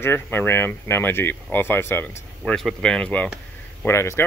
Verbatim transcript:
My Ram, now my Jeep, all five sevens. Works with the van as well. What I discovered